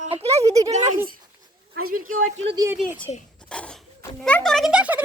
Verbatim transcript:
এক কিলো আসবি দুইটা না আসবি কেউ এক কিলো দিয়ে দিয়েছে তোরা কিন্তু